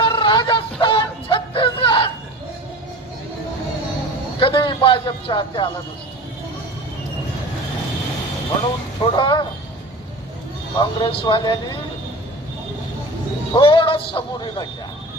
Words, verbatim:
राजस्थान छत्तीसगड कधीही भाजपच्या हाती आलं नसतं. म्हणून थोडं काँग्रेसवाल्यांनी थोडं समोरीनं घ्या.